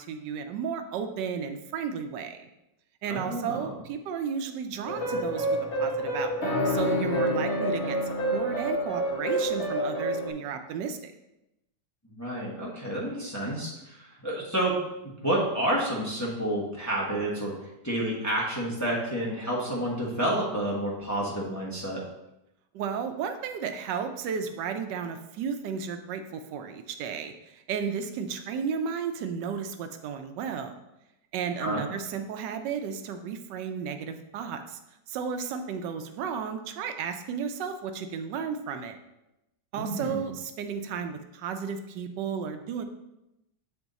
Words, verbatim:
to you in a more open and friendly way. And also, Oh, people are usually drawn to those with a positive outlook, so you're more likely to get support and cooperation from others when you're optimistic. right. Okay, that makes sense. Uh, So, what are some simple habits or daily actions that can help someone develop a more positive mindset? Well, one thing that helps is writing down a few things you're grateful for each day. And this can train your mind to notice what's going well. And Uh, another simple habit is to reframe negative thoughts. So if something goes wrong, try asking yourself what you can learn from it. Also, mm, spending time with positive people or doing